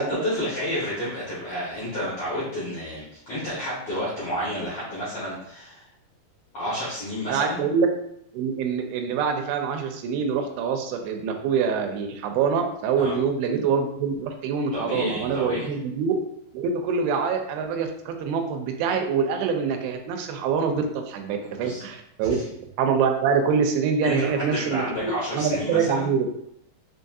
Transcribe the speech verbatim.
أنت طفل خايف تبقى تبقى أنت اتعودت إن أنت لحد وقت معين، لحد مثلًا عشر سنين انا عايز مثلًا. اقول لك ان ان إن بعد فعلا عشر سنين رحت اوصل ابن اخويا الحضانه. في اول آه، يوم لقيته برضه رحت اجيبه من الحضانه طبيعي، وانا بوديه طبيعي. البيت، لقيته كله بيعيط. انا بقى افتكرت الموقف بتاعي، والاغلب انها كانت نفس الحضانه، وفضلت اضحك بقى، أنت فاهم. بُص، فقلت سبحان الله، بعد كل السنين دي انا أنت لقيت عندك نفس أنت ال- عندك عشر انا سنين بحكي لك مثلًا، عليه.